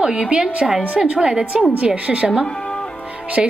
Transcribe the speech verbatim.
落雨边展现出来的境界是什么？谁